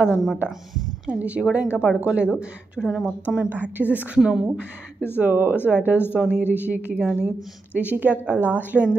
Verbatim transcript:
అదనమాట. అండ్ ఇషి కూడా ఇంకా పడుకోలేదు. చూడండి మొత్తం మేము ప్యాక్ చేసేసుకున్నాము. సో స్వెటర్స్తోని రిషికి కానీ రిషికి లాస్ట్లో ఎందుకు